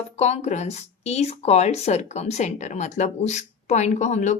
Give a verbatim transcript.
of concurrence is called circumcenter। मतलब उस point को हम लोग